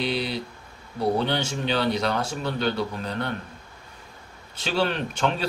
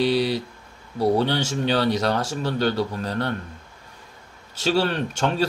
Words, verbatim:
뭐 오 년 십 년 이상 하신 분들도 보면은 지금 전기